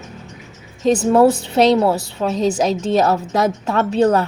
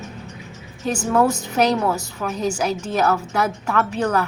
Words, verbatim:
He's most famous for his idea of the tabula